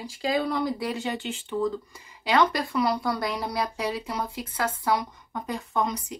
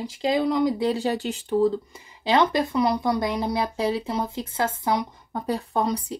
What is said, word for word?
que aí o nome dele já diz tudo. É um perfumão também, na minha pele tem uma fixação, uma performance